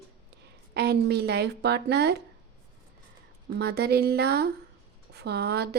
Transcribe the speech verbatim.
and me life partner, mother in law, father